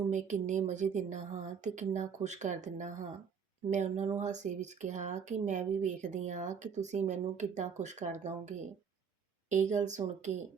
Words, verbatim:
ਮੈਂ ਕਿੰਨੇ ਮਜ਼ੇ ਦਿੰਦਾ ਹਾਂ ਅਤੇ ਕਿੰਨਾ ਖੁਸ਼ ਕਰ ਦਿੰਦਾ ਹਾਂ। ਮੈਂ ਉਹਨਾਂ ਨੂੰ ਹਾਸੇ ਵਿੱਚ ਕਿਹਾ ਕਿ ਮੈਂ ਵੀ ਵੇਖਦੀ ਹਾਂ ਕਿ ਤੁਸੀਂ ਮੈਨੂੰ ਕਿੱਦਾਂ ਖੁਸ਼ ਕਰ ਦਿਓਗੇ। ਇਹ ਗੱਲ ਸੁਣ ਕੇ